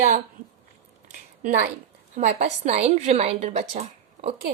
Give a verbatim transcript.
Nine, हमारे पास nine reminder बचा। Okay,